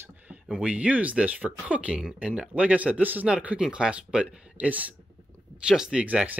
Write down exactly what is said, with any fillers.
And we use this for cooking. And like I said, this is not a cooking class, but it's just the exact same